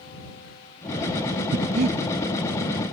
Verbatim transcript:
(no speech)